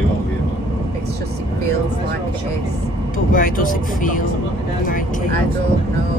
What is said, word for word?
It's just, it feels like it is. But why does it feel like it? I don't know.